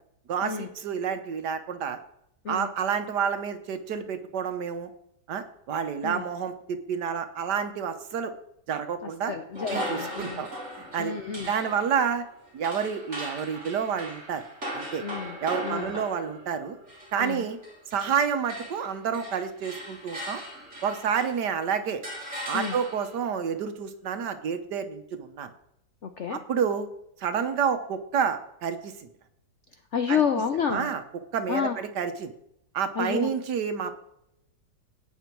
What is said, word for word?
హ్మ్. గాసిప్స్ ఇలాంటివి లేకుండా హ్మ్. ఆహ్, అలాంటి వాళ్ళ మీద చర్చలు పెట్టుకోవడం మేము. ఆ! వాళ్ళు ఇలా హ్మ్. మొహం తిప్పిన అలా అలాంటివి అస్సలు జరగకుండా అస్సలు మేము జరగదు. చూసుకుంటాం. అది. హ్మ్. హ్మ్. దానివల్ల ఎవరి ఎవరి ఇదిలో వాళ్ళుంటారు. అంతే. హ్మ్. ఎవరి హ్మ్. పనుల్లో వాళ్ళుంటారు. కానీ హ్మ్. సహాయం మట్టుకు అందరం కలిసి చేసుకుంటూ ఉంటాం. ఒకసారి నేను అలాగే హ్మ్. ఆటో కోసం ఎదురు చూస్తున్నాను. ఆ గేట్ దగ్గర నించొనున్నాను. ఓకే. అప్పుడు సడెన్‌గా ఒక కుక్క కరిచేసింది నన్ను. అయ్యో! కరిచేసి అవునా? ఆ! కుక్క ఆ! మీద పడి కరిచింది. ఆ అయ్యో! పైనుంచి మా